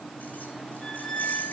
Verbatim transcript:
(no speech)